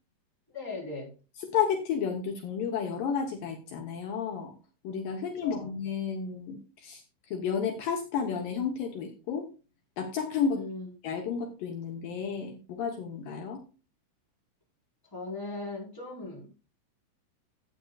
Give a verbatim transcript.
네네. 스파게티 면도 종류가 여러 가지가 있잖아요. 우리가 흔히 그쵸. 먹는 그 면의 파스타 면의 형태도 있고 납작한 것도 음, 얇은 것도 있는데 뭐가 좋은가요? 저는 좀